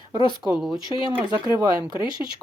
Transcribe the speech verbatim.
розколочуємо, закриваємо кришечку